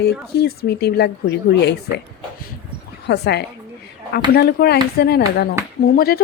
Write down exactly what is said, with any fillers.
কি স্মৃতিবিলাক ঘূৰি ঘূৰি আহিছে সঁচাই আপোনালোকৰ আহিছেনে নাজানো মোৰ মতেতো